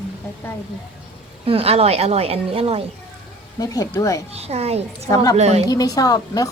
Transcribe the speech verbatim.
ใกล้ๆดิอืมอร่อยอร่อยอันนี้อร่อยไม่เผ็ดด้วยใช่สำหรับคนที่ไม่ชอบไม่